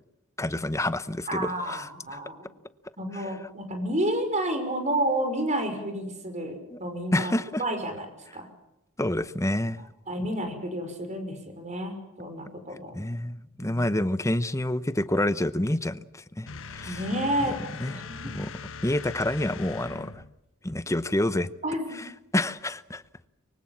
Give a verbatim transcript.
患者さんに話すんですけど。ああ、その、なんか見えないものを見ないふりするのみんなうまいじゃないですか。そうですね。見ないふりをするんですよね。どんなことも。ね、で、まあでも検診を受けて来られちゃうと見えちゃうんですよね。ねえ。ね、もう見えたからにはもうあのみんな気をつけようぜ。